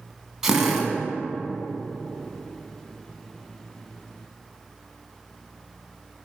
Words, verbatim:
(no speech)